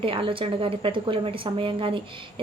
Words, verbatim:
ఆలోచనలు కానీ, ప్రతికూలమైన సమయం కానీ